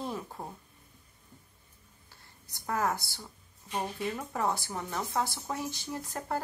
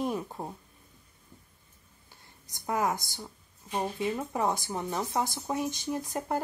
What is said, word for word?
cinco. Espaço, vou vir no próximo, não faço correntinha de separação.